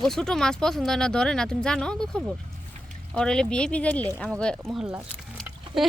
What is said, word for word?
ও ছোটো মাছ পছন্দ হয় না, ধরে না, তুমি জানো গো খবর। ওর এলে বিয়ে পিজাইলে আমাকে মহল্লার